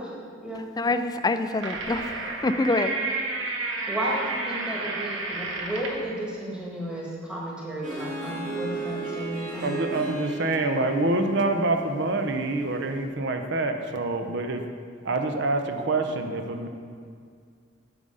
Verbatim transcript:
Yeah. No, I already, I already said it. Go, go ahead. Why do you think that would be? Where did the disingenuous commentary come from? What is that saying? I'm just, I'm just saying, like, well, it's not about the money or anything like that. So, but if I just asked a question, if a